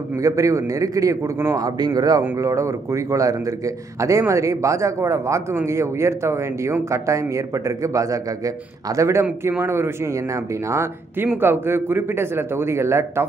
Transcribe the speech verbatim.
மிகப்பெரிய ஒரு நெருக்கடியை கொடுக்கணும் அப்படிங்கிறது அவங்களோட ஒரு குறிக்கோளாக இருந்திருக்கு. அதே மாதிரி பாஜகவோட வாக்கு வங்கியை உயர்த்த வேண்டியும் கட்டாயம் ஏற்பட்டிருக்கு பாஜகவுக்கு. அதை விட முக்கியமான ஒரு விஷயம் என்ன அப்படின்னா, திமுகவுக்கு குறிப்பிட்ட சில தொகுதிகளில் டஃப்